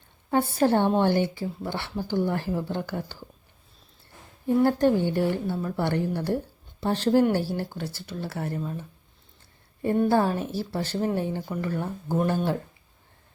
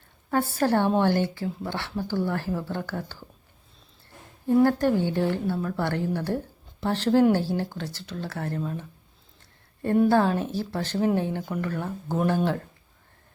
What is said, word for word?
അസ്സലാമു അലൈക്കും വറഹ്മത്തുള്ളാഹി വബറകാതുഹു. ഇന്നത്തെ വീഡിയോയിൽ നമ്മൾ പറയുന്നത് പശുവിൻ നെയ്യിനെ കുറിച്ചിട്ടുള്ള കാര്യമാണ്. എന്താണ് ഈ പശുവിൻ നെയ്യിനെ കൊണ്ടുള്ള ഗുണങ്ങൾ?